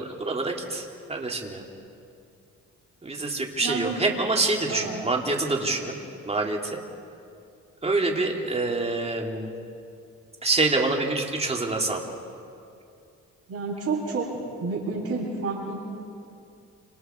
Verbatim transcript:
Buralara git kardeşim ya. Vizesi yok, bir şey yok. Hem ama şey de düşün, maddiyatı da düşün, maliyeti. Öyle bir ee, şeyle bana bir üç üç hazırlasan. Yani çok çok ülke farklı